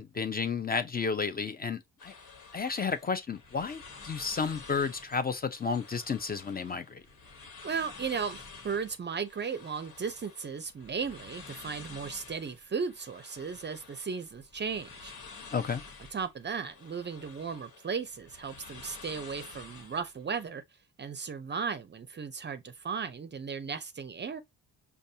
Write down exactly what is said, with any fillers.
Binging Nat Geo lately, and I, I actually had a question. Why do some birds travel such long distances when they migrate? Well, you know, birds migrate long distances mainly to find more steady food sources as the seasons change. Okay. On top of that, moving to warmer places helps them stay away from rough weather and survive when food's hard to find in their nesting area.